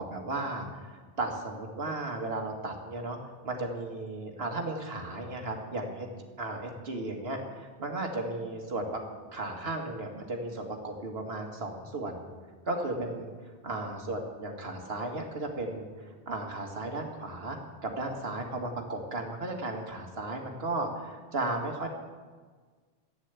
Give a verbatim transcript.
แบบว่าตัดสมมุติว่าเวลาเราตัดเนี่ยเนาะมันจะมีอ่าถ้ามีขาอย่างเงี้ยครับอย่าง H อ่า เอ็น จี อย่างเงี้ยมันก็อาจจะมีส่วนประขาข้างหนึ่งเนี่ยมันจะมีส่วนประกบอยู่ประมาณสองส่วนก็คือเป็นอ่าส่วนอย่างขาซ้ายเงี้ยก็จะเป็นอ่าขาซ้ายด้านขวากับด้านซ้ายพอมาประกบกันมันก็จะกลายเป็นขาซ้ายมันก็จะไม่ค่อย